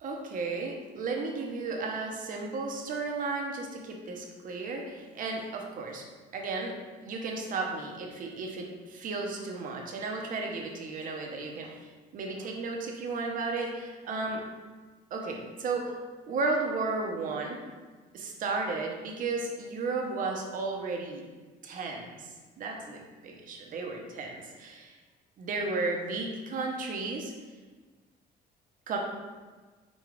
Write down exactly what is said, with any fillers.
Okay, let me give you a simple storyline just to keep this clear. And of course, again, you can stop me if it, if it feels too much, and I will try to give it to you in a way that you can maybe take notes if you want about it. Um, okay, so World War One started because Europe was already tense. That's the big issue. They were tense. There were big countries. Com